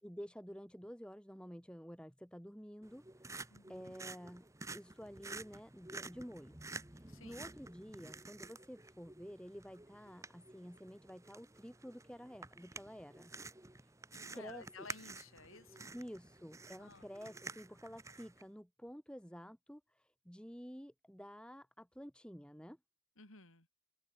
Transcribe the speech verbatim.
e deixa durante doze horas, normalmente é o horário que você tá dormindo, eh, isso ali, né, de de molho. No Sim. outro dia, quando você for ver, ele vai estar, assim, a semente vai estar o triplo do que era e do que ela era. Ela ela Cresce incha, é isso? isso, ela Hã. cresce, assim, porque ela fica no ponto exato de dar a plantinha, né. Uhum.